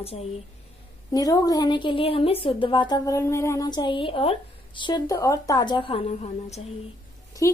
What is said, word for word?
चाहिए। निरोग रहने के लिए हमें शुद्ध वातावरण में रहना चाहिए और शुद्ध और ताजा खाना खाना चाहिए।